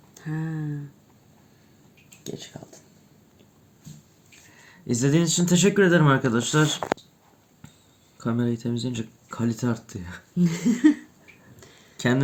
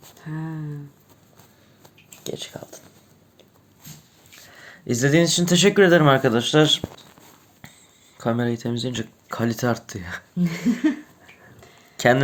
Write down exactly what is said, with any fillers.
Ha. Geç kaldın. İzlediğiniz için teşekkür ederim arkadaşlar. Kamerayı temizleyince kalite arttı ya. Kendine